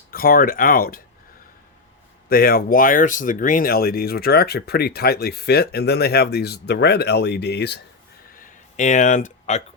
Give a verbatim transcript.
card out, they have wires to the green L E Ds, which are actually pretty tightly fit, and then they have these the red L E Ds. And